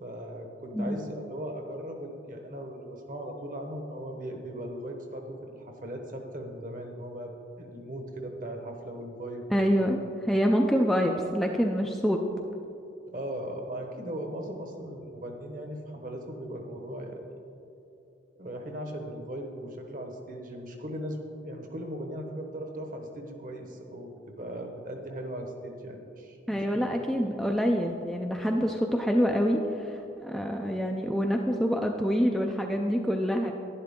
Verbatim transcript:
فكنت عايز اللي هو اجرب ال- يعني انا اللي بسمعه على طول عنه ان هو بي- بيبقى الفايبس بتاعته في الحفلات ثابته من زمان، ان هو بقى المود كده بتاع الحفله والفايب وكده. ايوه، هي ممكن فايبس لكن مش صوت. اه ما اكيد هو معظم اصلا المغنيين يعني في حفلاتهم بيبقى الموضوع يعني رايحين عشان الفايب وشكله على الستيج. مش كل الناس يعني مش كل المغنيين على فكره بتعرف تقف على الستيج كويس او بتبقى بتأدي حلو على الستيج، يعني مش مش ايوه، لا كله. اكيد قليل يعني، ده حد صوته حلو قوي، آه يعني ونفسه بقى طويل والحاجات دي كلها.